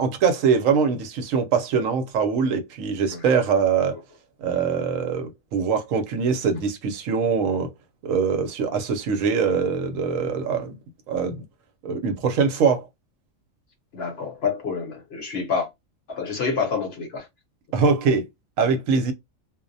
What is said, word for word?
En tout cas, c'est vraiment une discussion passionnante, Raoul, et puis j'espère euh, euh, pouvoir continuer cette discussion euh, sur- à ce sujet euh, de- à- à- une prochaine fois. D'accord, pas de problème. Je suis pas, je serai partant dans tous les cas. Ok, avec plaisir.